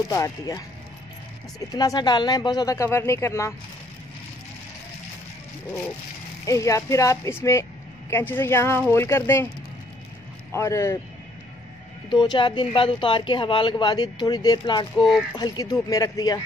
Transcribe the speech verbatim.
उतार दिया। बस इतना सा डालना है, बहुत ज़्यादा कवर नहीं करना। तो या फिर आप इसमें कैंची से यहाँ होल कर दें और दो चार दिन बाद उतार के हवा लगवा दी, थोड़ी देर प्लांट को हल्की धूप में रख दिया।